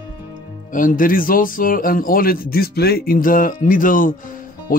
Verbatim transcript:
And there is also an O L E D display in the middle